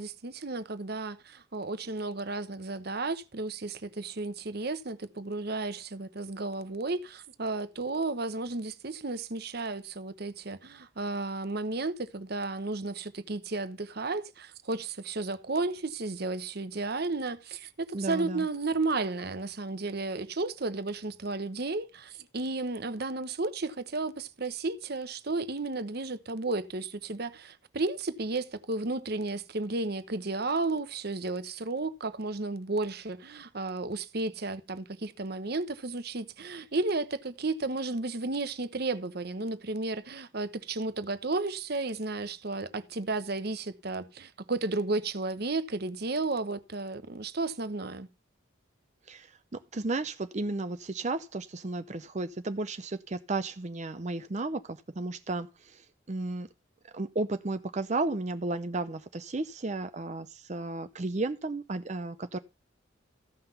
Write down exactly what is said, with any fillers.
Действительно, когда о, очень много разных задач, плюс если это все интересно, ты погружаешься в это с головой, а, то, возможно, действительно смещаются вот эти а, моменты, когда нужно все-таки идти отдыхать, хочется все закончить, и сделать все идеально. Это Да-да. абсолютно нормальное, на самом деле, чувство для большинства людей. И м, в данном случае хотела бы спросить, э, что именно движет тобой? То есть у тебя в принципе, есть такое внутреннее стремление к идеалу, все сделать в срок, как можно больше а, успеть а, там каких-то моментов изучить, или это какие-то, может быть, внешние требования, ну, например, э, ты к чему-то готовишься и знаешь, что о- от тебя зависит а, какой-то другой человек или дело, вот э, что основное? Ну, ты знаешь, вот именно вот сейчас то, что со мной происходит, это больше все-таки оттачивание моих навыков, потому что м, м, опыт мой показал, у меня была недавно фотосессия а, с а, клиентом, а, а, который